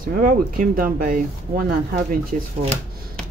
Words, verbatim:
Remember we came down by one and a half inches for